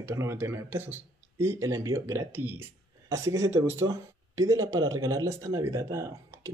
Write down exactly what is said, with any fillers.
noventa y nueve pesos. Y el envío gratis. Así que si te gustó, pídela para regalarla esta Navidad a